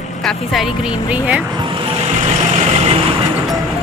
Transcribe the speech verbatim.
काफ़ी सारी ग्रीनरी है।